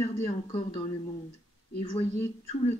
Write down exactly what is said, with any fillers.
Regardez encore dans le monde et voyez tout le